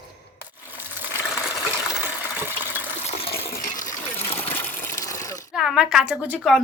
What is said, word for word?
আমার কাচাকুচি